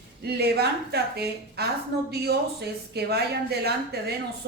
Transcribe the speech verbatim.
Levántate, haznos dioses que vayan delante de nosotros.